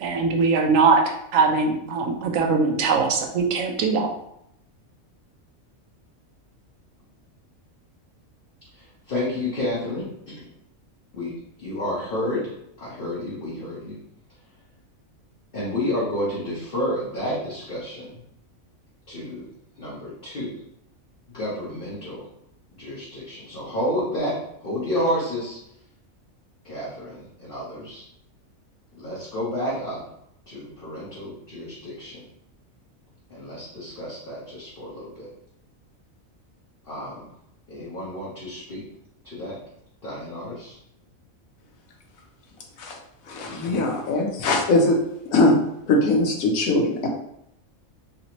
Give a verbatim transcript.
And we are not having um, a government tell us that we can't do that. Thank you, Catherine. We, you are heard. I heard you. We heard you. And we are going to defer that discussion to number two, governmental jurisdiction. So hold that. Hold your horses, Catherine and others. Let's go back up to parental jurisdiction, and let's discuss that just for a little bit. Um, anyone want to speak to that, Diane Artis? Yeah, as, as it pertains to children,